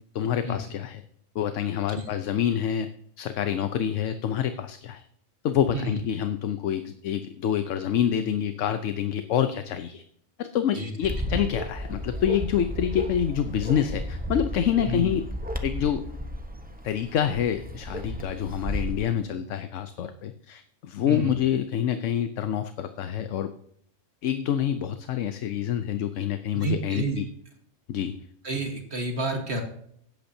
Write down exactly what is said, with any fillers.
तुम्हारे पास क्या है? वो बताएँगे हमारे जी। पास ज़मीन है, सरकारी नौकरी है, तुम्हारे पास क्या है? तो वो हुँ, बताएँगे हुँ। कि हम तुमको एक एक दो एकड़ ज़मीन दे देंगे, कार दे देंगे और क्या चाहिए? अरे तो मैं जी। ये चल क्या रहा है? मतलब तो ये जो एक तरीके का एक जो बिज़नेस है, मतलब कहीं न कहीं हुँ, एक जो तरीका है शादी का जो हमारे इंडिया में चलता है ख़ास तौर पे, वो हुँ, हुँ। मुझे कहीं न कहीं टर्न ऑफ करता है और एक दो नहीं बहुत सारे ऐसे रीज़न हैं जो कहीं न कहीं मुझे एंटी नहीं, जी। कई कई बार क्या